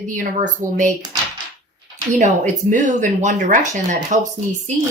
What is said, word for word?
the universe will make, you know, its move in one direction that helps me see